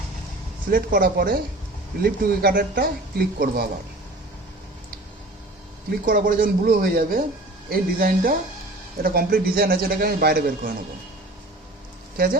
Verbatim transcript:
Select করার পরে relieve two কাটারটা click করবো। আবার ক্লিক করার পরে যখন ব্লু হয়ে যাবে এই ডিজাইনটা, এটা কমপ্লিট ডিজাইন আছে, এটাকে আমি বাইরে বের করে নেবো। ঠিক আছে,